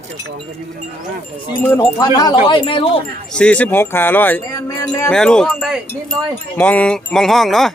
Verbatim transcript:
สี่หมื่นหกพันห้าร้อยแม่ลูกสี่สิบหกห้าร้อยแม่แม่แม่ลูกได้นิดหน่อยมองมองห้องเนาะ